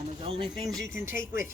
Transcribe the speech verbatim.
One of the only things you can take with you.